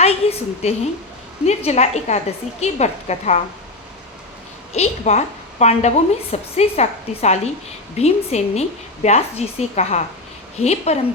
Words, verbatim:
आइए सुनते हैं निर्जला एकादशी की व्रत कथा। एक बार पांडवों में सबसे शक्तिशाली भीमसेन ने व्यास जी से कहा, हे परम